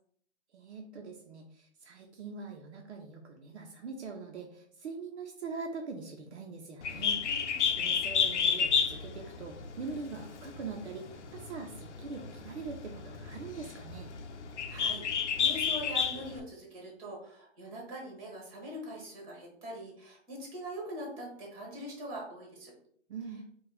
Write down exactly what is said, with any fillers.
えーっとですね、最近は夜中によく目が覚めちゃうので、睡眠の質が特に知りたいんですよね。瞑想や祈りを続けていくと、眠りが深くなったり、朝すっきり起きられるってことがあるんですかね。はい。瞑想や祈りを続けると、夜中に目が覚める回数が減ったり、寝つきが良くなったって感じる人が多いです。うん。